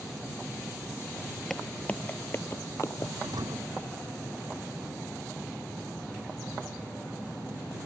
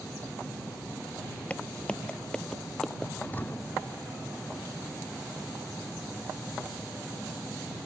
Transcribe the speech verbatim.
(no speech)